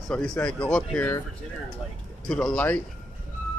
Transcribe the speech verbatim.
So he said go up here to the light